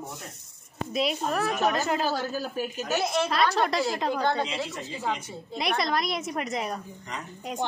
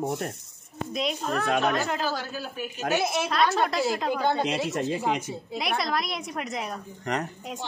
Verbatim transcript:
बहुत है, देख लो छोटा छोटा एक छोटा छोटा बहुत है। कैंची चाहिए, कैंची नहीं सलमान, ये ऐसी फट जाएगा। हाँ? ऐसी